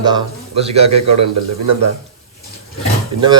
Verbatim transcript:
എന്താ റഷിക്കാക്കൊക്കെ അവിടെ ഉണ്ടല്ലോ. പിന്നെന്താ പിന്നെ